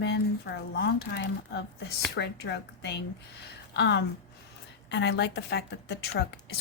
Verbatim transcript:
been for a long time of this red truck thing, um, and I like the fact that the truck is